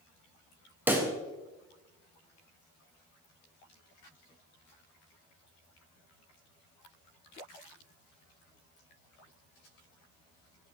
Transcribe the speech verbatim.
(no speech)